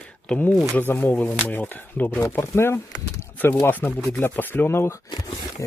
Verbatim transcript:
Тому вже замовили ми от доброго партнера. Це, власне, буде для пасльонових.